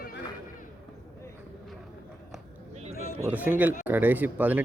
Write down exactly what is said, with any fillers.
ஒரு சிங்கிள் கடைசி பதினெட்டு